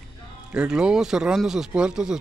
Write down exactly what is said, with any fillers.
El globo cerrando sus puertas